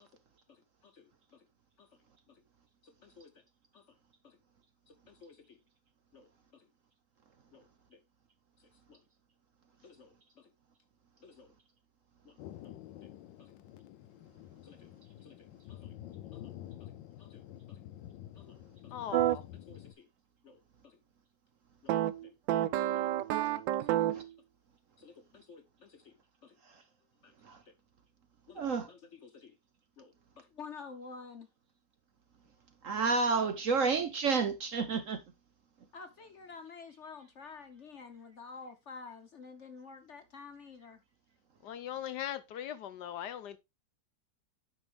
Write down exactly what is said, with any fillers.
Half button. Half two button. Half five button. So round score is ten. Half five button. So round score is fifteen. Roll button. Roll dim. Six one. Bonus roll button. Bonus roll. One roll dim button. Selected. Selected. Half five. Half one button. Half two button. Half one button. Oh. Round score is sixteen. Roll button. Roll dim. Select round score is round sixteen button. Round dim. One rounds left equals thirteen. Roll button. one oh one. Ouch, you're ancient. I figured I may as well try again with all fives, and it didn't work that time either. Well, you only had three of them, though. I only